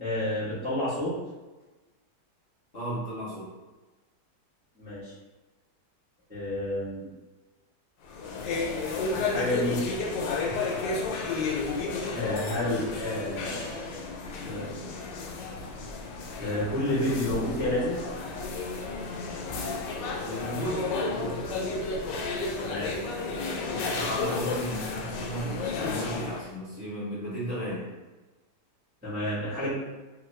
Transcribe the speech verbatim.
آه بتطلع صوت؟ اه بتطلع صوت. ماشي. آه Eh, un caldo الحاجة que دي incluye con arepa de queso y el juguito de آه tomate. هل آه آه كل بيت بيبقى موجود فيها لازم؟ Muy normal, un caldito de tortillas con arepa y بس بس بتدي غالي. تمام. الحاجة